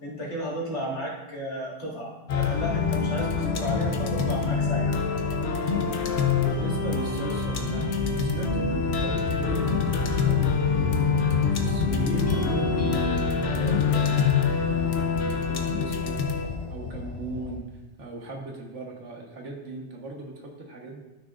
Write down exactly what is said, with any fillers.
انت كده هتطلع معاك قطعه، لا انت مش عايز تصبر عليها فهتطلع معاك ساعه. بالنسبه للصلصه او كمون او حبه البركه، الحاجات دي انت برضو بتحط الحاجات